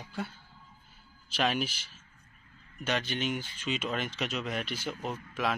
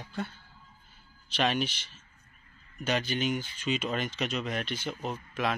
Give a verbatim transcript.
आपका Chinese Darjeeling sweet orange का जो वैराइटीज है वो प्लांट